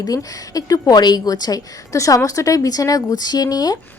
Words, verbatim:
দিন একটু পরেই গোছাই। তো সমস্তটাই বিছানা গুছিয়ে নিয়ে